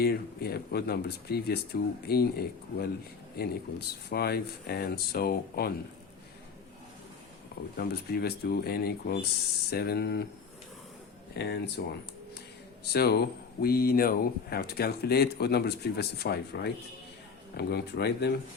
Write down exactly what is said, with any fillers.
Here we have odd numbers previous to n equal n equals five and so on. Odd numbers previous to n equals seven and so on. So we know how to calculate odd numbers previous to five, right? I'm going to write them.